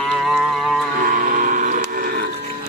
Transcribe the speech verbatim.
(no speech)